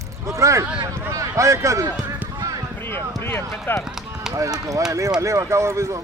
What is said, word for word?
До краю. Ajde Kadri. Prije, prije, Petar. Ajde, Nikola, ajde, lijeva, lijeva, kao je vizualno.